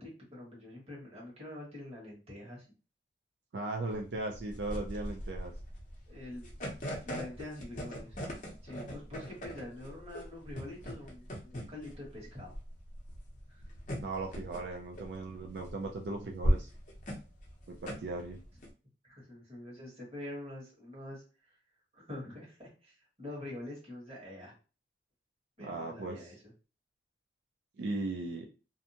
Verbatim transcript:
típico, no, hombre, yo siempre, me- a mí que no me falten las lentejas, Ah, las lentejas, sí, todos los días lentejas. el, las lentejas y frijoles. Sí, vos, vos qué pensás, mejor una- unos frijolitos o un, un caldito de pescado. No, los frijoles, me gustan, muy- me gustan bastante los frijoles. Muy partidario. O sea, usted prefiere unos, unos, unos frijoles que un, sa- eh, ah, ve, yo Ah, no sabía pues. eso. Y,